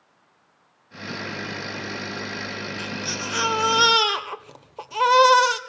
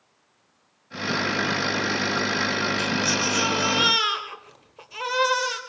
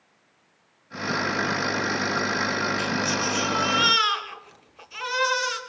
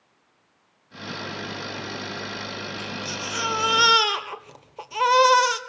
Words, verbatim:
(no speech)